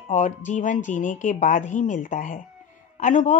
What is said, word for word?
और जीवन जीने के बाद ही मिलता है। अनुभव